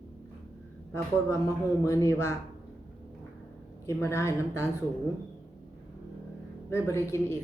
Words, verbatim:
ปรากฏว่ามาฮู้มื้อนี้ว่ากินบ่ได้น้ำตาลสูงเลยบ่ได้กินอีก